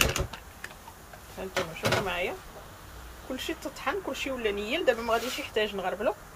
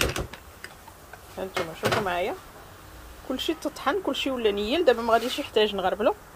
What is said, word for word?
هانتوما شوفوا معايا كلشي تطحن كلشي ولا نيل. دابا ما غاديش يحتاج نغربلو